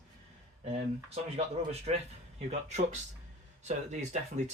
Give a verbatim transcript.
Um, as long as you've got the rubber strip, you've got trucks, so that these definitely